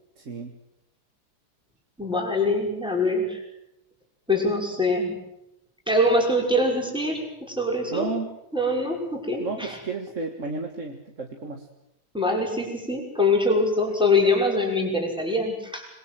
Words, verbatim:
Sí. Vale, a ver, pues no sé. ¿Algo más que me quieras decir sobre eso? No, No, no, ok. no, pues si quieres, este, mañana te, te platico más. Vale, sí, sí, sí, con mucho gusto. Sobre idiomas me, me interesaría.